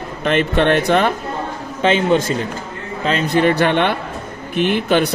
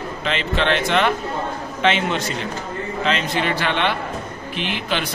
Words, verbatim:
Type करायचा, टाईमवर select. Time select झाला की कर्सर